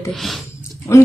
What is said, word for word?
थे।